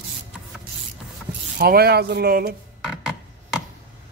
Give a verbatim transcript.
Havaya hazırla oğlum.